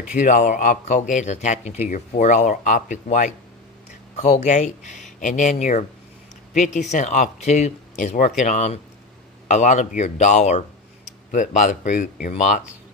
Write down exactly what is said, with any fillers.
two dollar off Colgate is attaching to your four dollar Optic White Colgate. And then your fifty cent off tooth is working on a lot of your dollar Foot by the Fruit, your Mott's